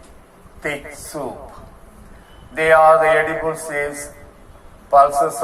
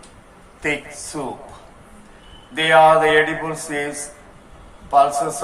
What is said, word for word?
thick soup. They are the edible seeds, pulses